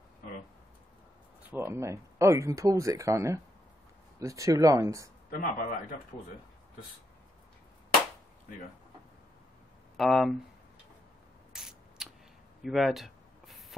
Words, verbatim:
Hold on. That's what I mean. Oh, you can pause it, can't you? There's two lines. Don't matter about that. You don't have to pause it. Just there you go. Um, you had